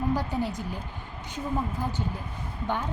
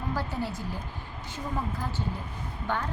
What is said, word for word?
ಒಂಬತ್ತನೇ ಜಿಲ್ಲೆ ಶಿವಮೊಗ್ಗ ಜಿಲ್ಲೆ. ಭಾರತ